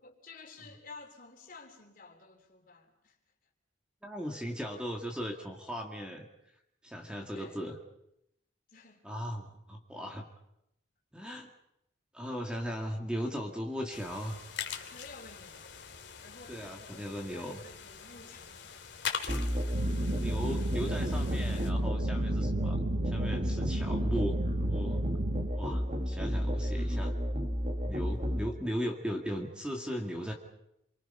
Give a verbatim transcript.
这个是要从象形角度出发。象形角度就是从画面想象这个字对对，啊，哇，啊，我想想，牛走独木桥，肯定有个牛，然后对啊，肯定有个牛，牛走独木桥。牛牛在上面，然后下面是什么？下面是桥木木，哇，想想我写一下，牛牛牛有有有字是牛在